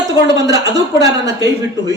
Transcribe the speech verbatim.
ಕೊಂಡು ಬಂದ್ರೆ ಅದು ಕೂಡ ನನ್ನ ಕೈ ಬಿಟ್ಟು ಹೋಯ್ತು.